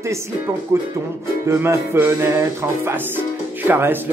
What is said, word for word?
tes slips en coton de ma fenêtre en face. Je caresse le